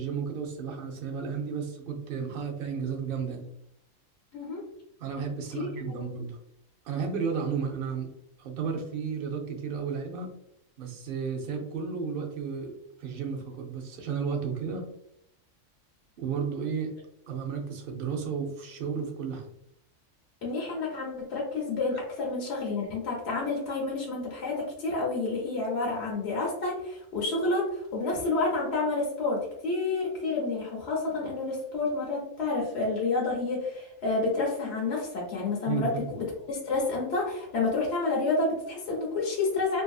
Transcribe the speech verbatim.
جيم كده، والسباحة أنا سايبها الأيام دي، بس كنت محقق فيها إنجازات جامدة يعني. مهم. أنا بحب السباحة جدا برضه. أنا بحب الرياضة عموما. أنا يعتبر في رياضات كتير أوي لعبها، بس سايب كله والوقت في الجيم فقط، بس عشان الوقت وكده. وبرضه إيه، أبقى مركز في الدراسة وفي الشغل وفي كل حاجة. منيح انك عم بتركز بين اكثر من شغله، يعني انت عم تعمل تايم مانجمنت بحياتك كتير قويه، اللي هي عباره عن دراستك وشغلك، وبنفس الوقت عم تعمل سبورت كتير كتير منيح. وخاصه انه السبورت مرات بتعرف الرياضه هي آه، بترفه عن نفسك، يعني مثلا مرات أيوة. بتكون ستريس انت لما تروح تعمل رياضه بتحس انه كل شيء ستريس